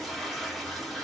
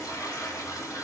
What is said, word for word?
(no speech)